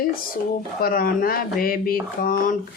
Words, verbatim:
சூப்பரான baby corn